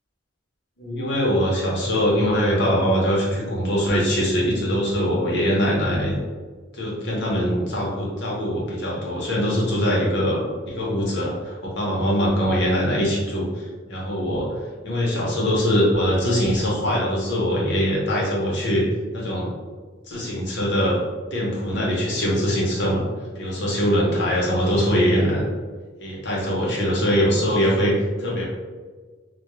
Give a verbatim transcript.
因为我小时候因为爸爸妈妈都要出去工作，所以其实一直都是我爷爷奶奶就跟他们照顾照顾我比较多。虽然都是住在一个一个屋子啊，我爸爸妈妈跟我爷爷奶奶一起住，然后我因为小时候都是我的自行车坏了，都是我爷爷带着我去那种自行车的店铺那里去修自行车嘛，比如说修轮胎啊什么，都是我爷爷奶奶爷爷带着我去的，所以有时候也会特别